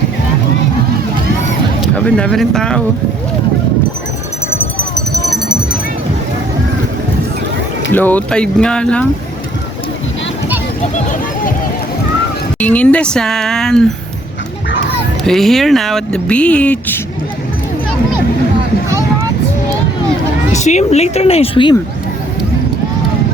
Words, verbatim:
Sabi, dami rin tao. Low tide nga lang. In the sun. We're here now at the beach. Swim? Later na yung swim.